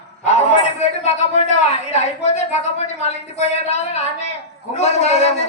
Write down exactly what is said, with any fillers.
పక్కపొండి పెట్టి పక్కపొండి ఇది అయిపోతే పక్కపొండి మళ్ళీ ఇంటికి పోయే రావాలి ఆమె